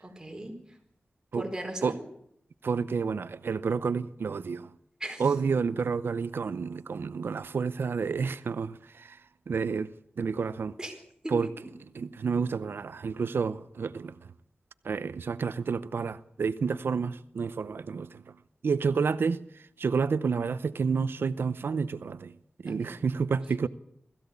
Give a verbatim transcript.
Ok. ¿Por qué razón? Po- porque, bueno, el brócoli lo odio. Odio el brócoli con, con, con la fuerza de, de, de mi corazón. Porque no me gusta para nada. Incluso, eh, sabes que la gente lo prepara de distintas formas. No hay forma de que me guste el brócoli. Y el chocolate, chocolate, pues la verdad es que no soy tan fan de chocolate. En, Ok. en comparación con-